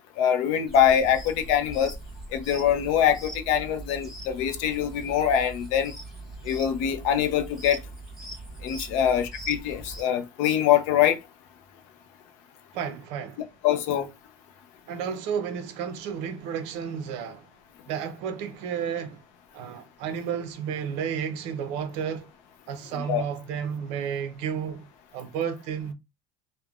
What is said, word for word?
uh, ruined by aquatic animals. If there were no aquatic animals, then the wastage will be more, and then we will be unable to get in uh, sufficient, uh, clean water, right? Fine, fine. Also, And also, when it comes to reproductions, uh, the aquatic uh, uh, animals may lay eggs in the water, as some yeah, of them may give a birth in